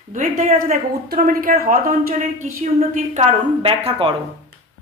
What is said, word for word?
দুয়ের দাগের আছে দেখো, উত্তর আমেরিকার হ্রদ অঞ্চলের কৃষি উন্নতির কারণ ব্যাখ্যা করো।